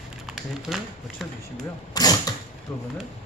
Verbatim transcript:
테이프를 붙여주시고요. 이 부분을